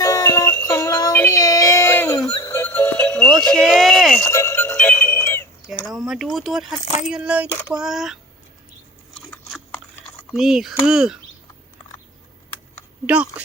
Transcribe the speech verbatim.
น่ารักของเรานี่เองโอเคเดี๋ยวเรามาดูตัวถัดไปกันเลยดีกว่านี่คือ dogs